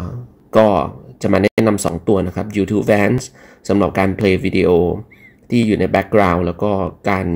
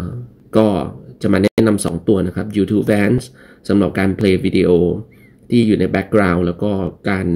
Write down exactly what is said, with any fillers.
ก็จะมาแนะนำสองตัวนะครับ YouTube Vance สำหรับการ play วิดีโอที่อยู่ใน background แล้วก็การ